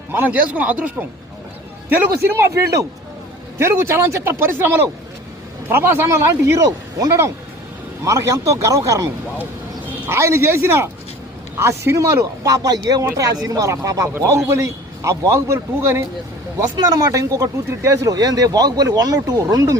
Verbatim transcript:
మనం చేసుకున్న అదృష్టం. తెలుగు సినిమా ఫీల్డ్, తెలుగు చలనచిత్ర పరిశ్రమలో ప్రభాస్ అన్న లాంటి హీరో ఉండడం మనకు ఎంతో గర్వకారణం. ఆయన చేసిన ఆ సినిమాలు అబ్బాబా ఏముంటాయి ఆ సినిమాలు అబ్బాబా. బాహుబలి, ఆ బాహుబలి టూ కానీ వస్తుందన్నమాట ఇంకొక టూ త్రీ డేస్లో. ఏంది బాహుబలి వన్ టూ రెండు